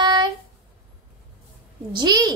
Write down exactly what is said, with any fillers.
G.